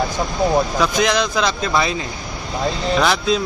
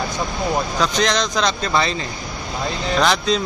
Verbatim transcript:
सबको सबसे ज्यादा सर आपके भाई ने भाई ने रात दिन